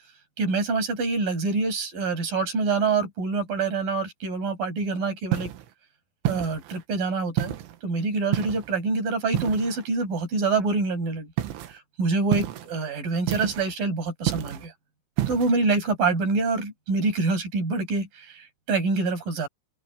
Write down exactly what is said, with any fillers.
कि मैं समझता था ये लग्ज़रियस अ, रिसॉर्ट्स में जाना और पूल में पड़े रहना और केवल वहाँ पार्टी करना केवल एक अ, ट्रिप पे जाना होता है। तो मेरी क्यूरियोसिटी जब ट्रैकिंग की तरफ आई तो मुझे ये सब चीज़ें बहुत ही ज़्यादा बोरिंग लगने लगी। मुझे वो एक अ, एडवेंचरस लाइफ़स्टाइल बहुत पसंद आ गया। तो वो मेरी लाइफ़ का पार्ट बन गया और मेरी क्यूरियोसिटी बढ़ के ट्रैकिंग की तरफ कुछ ज़्यादा